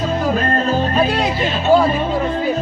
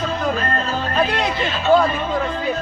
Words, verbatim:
А до яких ходить ми росли?